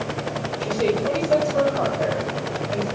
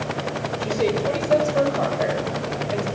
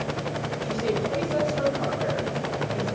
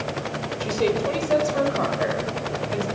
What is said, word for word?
You save twenty cents for a car fare.